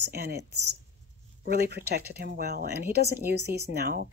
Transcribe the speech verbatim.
and it's really protected him well, and he doesn't use these now,